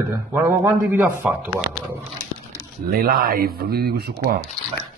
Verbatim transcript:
Guarda quanti video ha fatto, guarda, guarda. Le live, vedi questo qua. Beh.